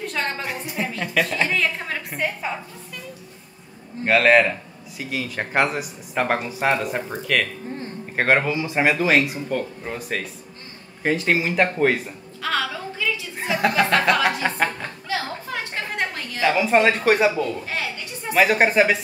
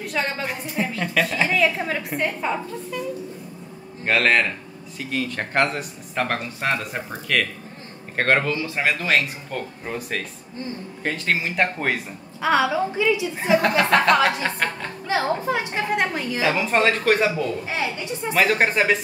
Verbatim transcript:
Joga bagunça pra mim. Tira aí a câmera pra você, fala pra você. Galera, seguinte, a casa está bagunçada, sabe por quê? Hum. É que agora eu vou mostrar minha doença um pouco pra vocês. Hum. Porque a gente tem muita coisa. Ah, não acredito que você vai começar a falar disso. Não, vamos falar de café da manhã. Tá, vamos falar de coisa boa. É, deixa esse assunto. Mas eu quero saber